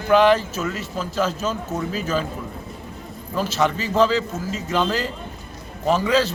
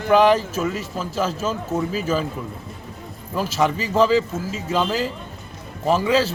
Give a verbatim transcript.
প্রায় চল্লিশ পঞ্চাশ জন কর্মী জয়েন করলেন এবং সার্বিকভাবে পুন্ডি গ্রামে কংগ্রেস